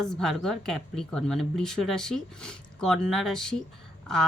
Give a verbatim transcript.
ভার্গর Capricorn মানে বৃষ রাশি, কন্যা রাশি